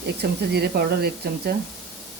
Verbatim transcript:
एक चमचा जिरे पावडर, एक चमचा